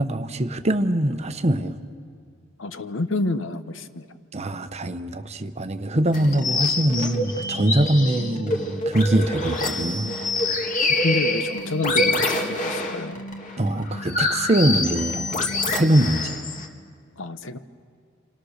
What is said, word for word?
혹시 흡연하시나요? 아 저는 흡연은 안 하고 있습니다. 아 다행입니다. 혹시 만약에 흡연한다고 하시면은 그 전자담배는 금기되고 있거든요. 근데 왜 전자담배를 금지하고 있을까요? 어 그게 텍스 문제라고 해요. 세금 문제. 아 세금?